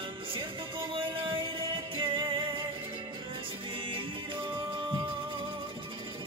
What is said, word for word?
tan cierto como el aire que respiro.